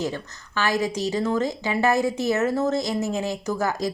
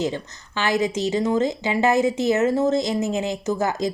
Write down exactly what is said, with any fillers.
ഉയരും. ആയിരത്തി ഇരുന്നൂറ്, രണ്ടായിരത്തി എഴുന്നൂറ് എന്നിങ്ങനെ തുക